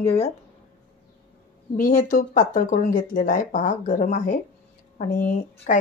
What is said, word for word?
घेऊयात. मी हे तूप पातळ करून घेतलेलं आहे. पहा गरम आहे आणि काय